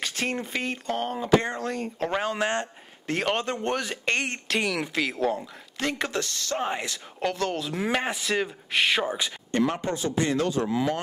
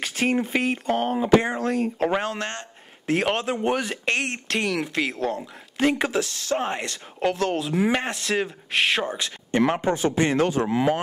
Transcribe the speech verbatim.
sixteen feet long, apparently, around that. The other was eighteen feet long. Think of the size of those massive sharks. In my personal opinion, those are monsters.